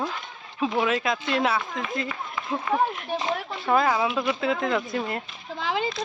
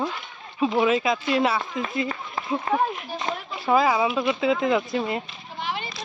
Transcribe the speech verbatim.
বড়ই খাচ্ছি, নাচতেছি, সবাই আনন্দ করতে করতে যাচ্ছি মেয়ে।